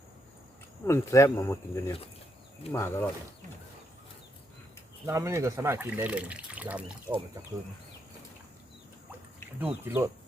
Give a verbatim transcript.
มันแซ่บมาหมดกินกันเนี่ยมาตลอดน้ำไม่นี่ก็สามารถกินได้เลยดำออกมาจากพื้นดูดกินรส